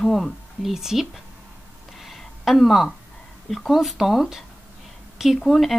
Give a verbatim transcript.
هم لي تيب. اما الكونستانت كيكون